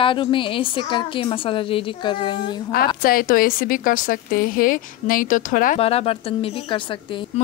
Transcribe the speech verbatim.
चारों में ऐसे करके मसाला रेडी कर रही हूँ। आप चाहे तो ऐसे भी कर सकते हैं, नहीं तो थोड़ा बड़ा बर्तन में भी कर सकते हैं।